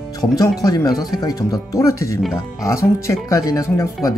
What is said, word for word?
점점 커지면서 색깔이 좀 더 또렷해집니다. 아성체까지는 성장수가